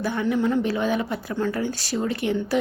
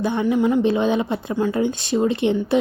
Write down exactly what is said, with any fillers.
దాన్ని మనం బిల్వదళ పత్రం అంటాం. ఇది శివుడికి ఎంతో